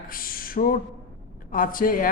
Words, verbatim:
একশো আছে